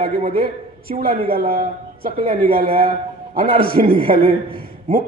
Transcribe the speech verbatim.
जागेमध्ये चिवडा निघाला, चकल्या निघाल्या, अनारसे निघाले.